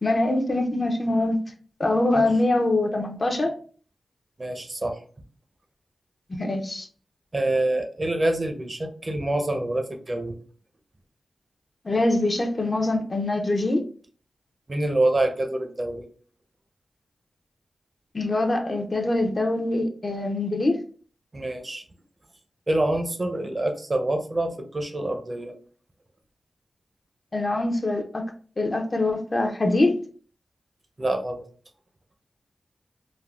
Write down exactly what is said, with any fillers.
ما انا قلت مية اتنين وعشرين غلط، فهو ماشي. مية وتمنتاشر. ماشي صح. ماشي. آه، ايه الغاز اللي بيشكل معظم الغلاف الجوي؟ غاز بيشكل معظم النيتروجين. مين اللي وضع الجدول الدوري؟ الوضع الجدول الدوري آه، مندليف. ماشي. ايه العنصر الأكثر وفرة في القشرة الأرضية؟ العنصر الأك... الأكثر وفرة حديد. لا غلط.